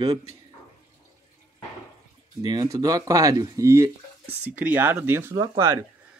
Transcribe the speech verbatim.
Up dentro do aquário e se criaram dentro do aquário.